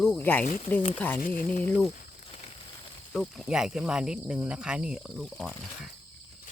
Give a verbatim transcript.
ลูกใหญ่นิดนึงค่ะนี่นี่ลูกลูกใหญ่ขึ้นมานิดนึงนะคะนี่ลูกอ่อนนะคะ